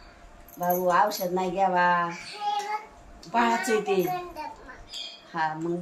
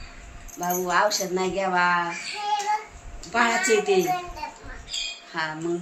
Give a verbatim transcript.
भाऊ औषध नाही घ्यावा बाळाचं ते हा मग